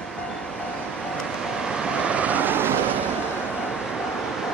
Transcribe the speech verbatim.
(no speech)